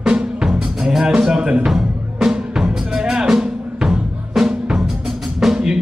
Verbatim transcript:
I had something. What did I have? You